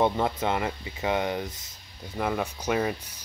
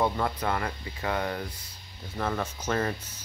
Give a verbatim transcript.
nuts on it because there's not enough clearance